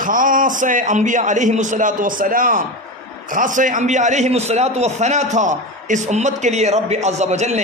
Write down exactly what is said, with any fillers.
खास अंबिया अलैहिमुस्सलातु वस्सलाम, खास अंबिया अलैहिमुस्सलातु वस्सलाम था। इस उम्मत के लिए रब्ब अज़्ज़ा व जल ने